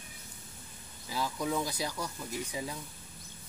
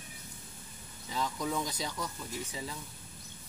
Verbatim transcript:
Nakakulong kasi ako, mag-iisa lang.